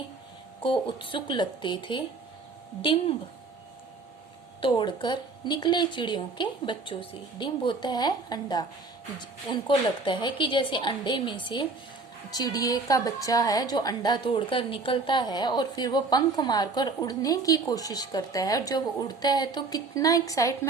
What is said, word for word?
को उत्सुक लगते थे। डिंब तोड़कर निकले चिड़ियों के बच्चों से। डिंब होता है अंडा। उनको लगता है कि जैसे अंडे में से चिड़िए का बच्चा है जो अंडा तोड़कर निकलता है और फिर वो पंख मारकर उड़ने की कोशिश करता है, और जब उड़ता है तो कितना एक्साइटमेंट